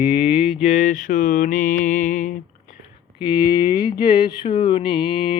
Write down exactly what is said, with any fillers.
কি যে শুনি কি যে শুনি